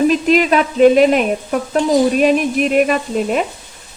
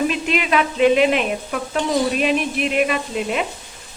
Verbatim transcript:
मी तीळ घातलेले नाहीत, फक्त मोहरी आणि जिरे घातलेले आहेत.